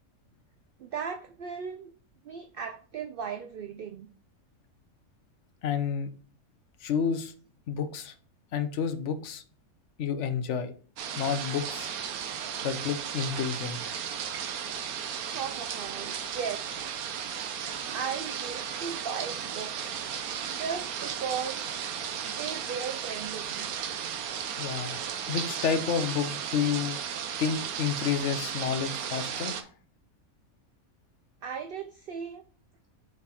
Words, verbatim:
That will be active while reading. And choose books and choose books you enjoy, not books that look intelligent. Yes, I used to buy books just because they were trending. Yeah. Which type of book do you think increases knowledge faster? I did say